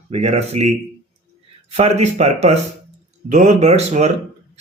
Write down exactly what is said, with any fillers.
vigorously. For this purpose, those birds were